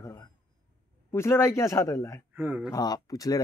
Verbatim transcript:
पूछले रही क्या छाट रहा है। हाँ पूछले